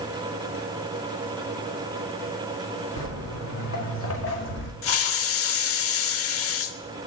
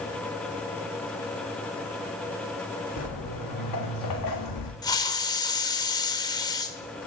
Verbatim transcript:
(no speech)